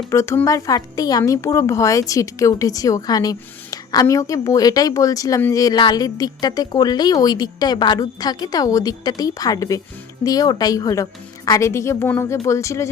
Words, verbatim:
প্রথমবার ফাটতেই আমি পুরো ভয়ে ছিটকে উঠেছি ওখানে। আমি ওকে এটাই বলছিলাম যে লালের দিকটাতে করলেই ওই দিকটায় বারুদ থাকে, তা ও দিকটাতেই ফাটবে, দিয়ে ওটাই হলো। আর এদিকে বোন ওকে বলছিল যে